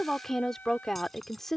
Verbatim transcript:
volcanoes broke out, it consisted